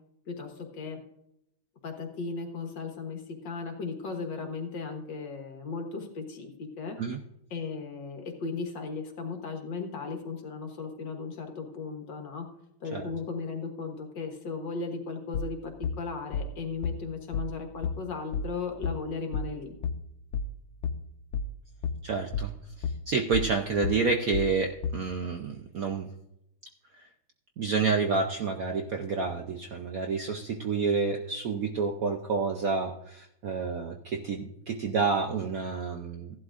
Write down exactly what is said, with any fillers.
piuttosto che patatine con salsa messicana, quindi cose veramente anche molto specifiche. Mh. E, e quindi sai, gli escamotage mentali funzionano solo fino ad un certo punto, no? Perché Certo. comunque mi rendo conto che se ho voglia di qualcosa di particolare e mi metto invece a mangiare qualcos'altro, la voglia rimane lì. Certo. Sì, poi c'è anche da dire che, mhmm, non bisogna arrivarci magari per gradi, cioè magari sostituire subito qualcosa, ehm, che ti che ti dà una mhmm